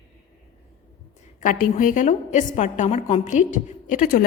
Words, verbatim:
Cutting হয়ে গেল, S পার্টটা আমার কমপ্লিট। এটা চলে